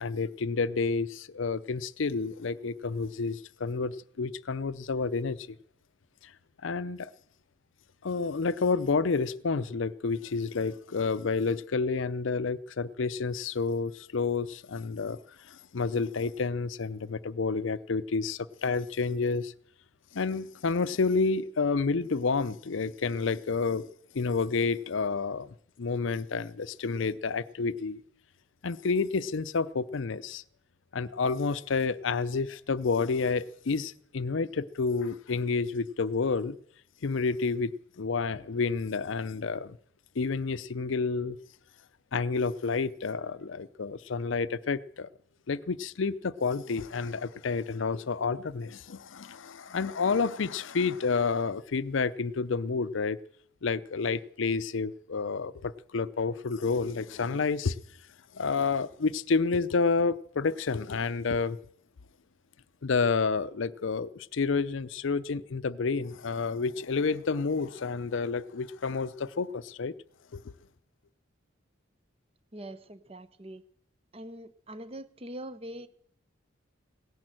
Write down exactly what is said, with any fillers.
and a Tinder days uh, can still like a converses converts which converts our energy, and uh, like our body response, like which is like uh, biologically, and uh, like circulation so slows, and uh, muscle tightens, and metabolic activities subtle changes, and conversely uh, mild warmth uh, can like uh, innovate uh, movement and stimulate the activity and create a sense of openness, and almost uh, as if the body uh, is invited to engage with the world. Humidity with wi- wind, and uh, even a single angle of light, uh, like uh, sunlight effect, uh, like which sleep the quality and appetite and also alertness, and all of which feed uh, feedback into the mood, right? Like light plays a uh, particular powerful role, like sunlight, uh, which stimulates the production and uh, the like uh, sterogen sterogen in the brain, uh, which elevate the moods, and uh, like which promotes the focus, right? Yes, exactly. And another clear way